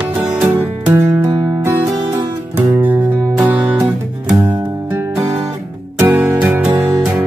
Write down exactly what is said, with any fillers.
(no speech)